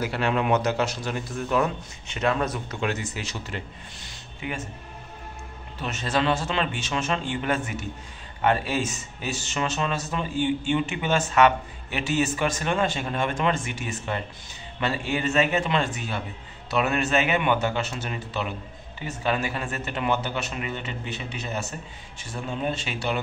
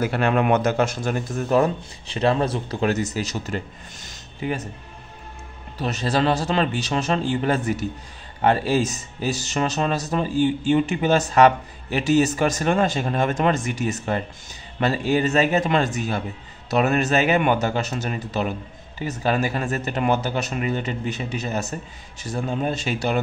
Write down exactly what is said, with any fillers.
এখানে আমরা মধ্যাকর্ষণজনিত ত্বরণ সেটা আমরা যুক্ত করে দিয়েছি এই সূত্রে, ঠিক আছে। তো সেজন্য হচ্ছে তোমার ভি সমান সমান you plus GT, R H H সমান সমান হচ্ছে তোমার ইউ ইউটি প্লাস হাফ এটি স্কোয়ার ছিল না, সেখানে হবে তোমার জিটি স্কোয়ার, মানে এর জায়গায় তোমার জি হবে, ত্বরণের জায়গায় মধ্যাকর্ষণজনিত ত্বরণ, ঠিক আছে। কারণ এখানে যেহেতু এটা মধ্যাকর্ষণ রিলেটেড বিষয় টিষয় আছে, সেজন্য আমরা সেই ত্বরণ